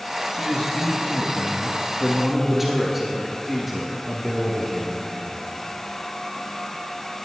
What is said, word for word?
It is influencing the moment the turrets of the cathedral are below the king.